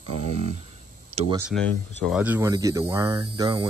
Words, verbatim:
um, the what's the name? So I just want to get the wiring done.